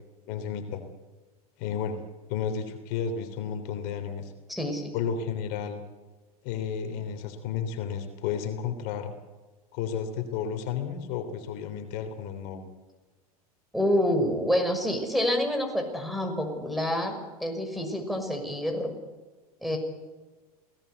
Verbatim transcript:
por encimita. Eh, bueno, tú me has dicho que has visto un montón de animes. Sí, Por sí. lo general, eh, en esas convenciones puedes encontrar cosas de todos los animes o pues obviamente algunos no. Uh, bueno, sí, si el anime no fue tan popular, es difícil conseguir. eh,